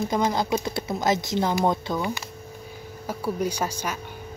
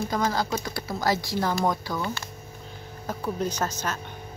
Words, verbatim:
Teman-teman, aku tuh ketemu Ajinomoto. Aku beli Sasa.